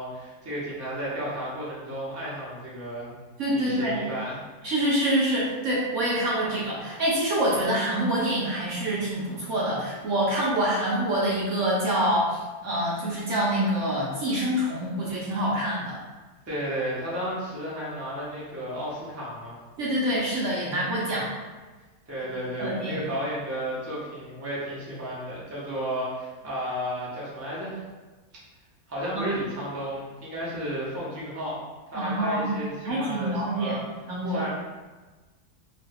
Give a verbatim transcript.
这个警察在调查过程中爱上了这个对对嫌疑对，犯。是是是是是，对，我也看过这个。哎，其实我觉得韩国电影还是挺不错的。我看过韩国的一个叫呃，就是叫那个《寄生虫》，我觉得挺好看的。对对对，他当时还拿了那个奥斯卡嘛。对对对，是的，也拿过奖对对对，那个的电影。导演的作品我也挺喜欢的，叫做啊、叫什么来着？好像不是李沧东，应该是奉俊昊，他还拍一些哦，其还挺他的什么了解韩国杀的。